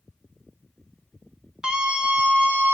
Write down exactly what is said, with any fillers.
(no speech)